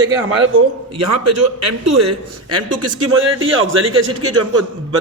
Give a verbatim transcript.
देखिए हमारे को यहाँ पे जो एम टू है, एम टू किसकी मोलैरिटी है, ऑक्सैलिक एसिड की, जो हमको